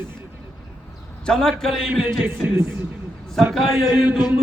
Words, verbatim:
Çanakkale'yi bileceksiniz. Sakarya'yı, Dumlupınar'ı